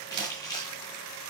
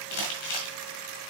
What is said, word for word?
(no speech)